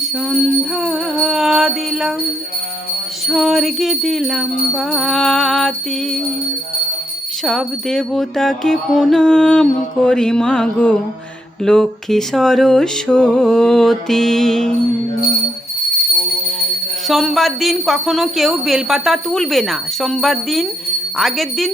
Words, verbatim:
সন্ধ্যা দিলাম স্বর্গে দিলাম বাতি, সব দেবতাকে প্রণাম করি মাগো লক্ষ্মী সরস্বতী। সোমবার দিন কখনো কেউ বেলপাতা তুলবে না। সোমবার দিন আগের দিন